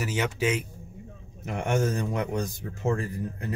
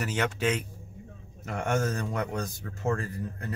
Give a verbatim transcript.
Any update uh, other than what was reported in, in